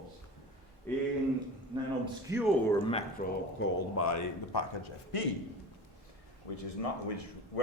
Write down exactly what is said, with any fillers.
in an obscure macro called by the package F P, which is not which